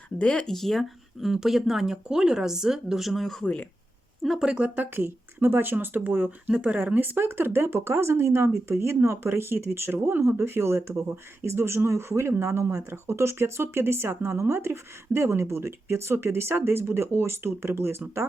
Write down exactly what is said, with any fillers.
де є поєднання кольора з довжиною хвилі. Наприклад, такий. Ми бачимо з тобою неперервний спектр, де показаний нам, відповідно, перехід від червоного до фіолетового із довжиною хвилі в нанометрах. Отож, п'ятсот п'ятдесят нанометрів, де вони будуть? п'ятсот п'ятдесят десь буде ось тут приблизно, так?